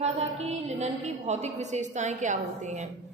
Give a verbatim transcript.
था कि लिनन की भौतिक विशेषताएं क्या होती हैं।